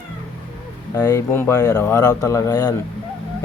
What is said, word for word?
ay Bombay, araw-araw talaga yan.